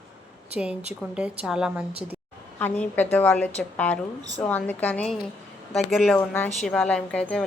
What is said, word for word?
చేయించుకుంటే చాలా మంచిది అని పెద్దవాళ్ళు చెప్పారు. సో అందుకని దగ్గరలో ఉన్న శివాలయంకి అయితే